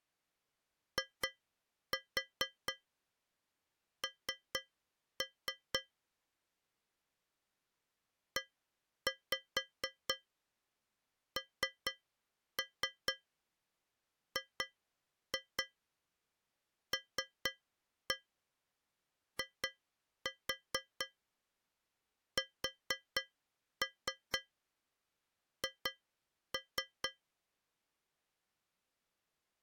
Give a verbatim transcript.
(no speech)